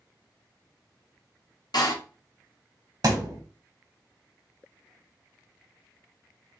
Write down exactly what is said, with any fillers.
(no speech)